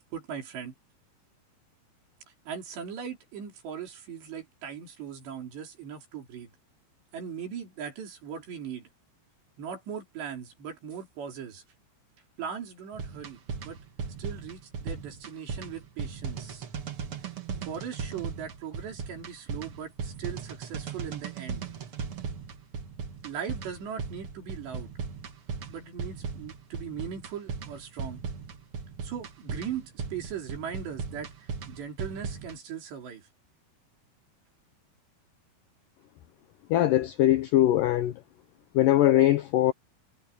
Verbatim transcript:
put my friend. And sunlight in forest feels like time slows down just enough to breathe. And maybe that is what we need. Not more plans, but more pauses. Plants do not hurry, but still reach their destination with patience. Forests show that progress can be slow but still successful in the end. Life does not need to be loud, but it needs to be meaningful or strong. So, green spaces remind us that gentleness can still survive. Yeah, that's very true. And whenever rain falls,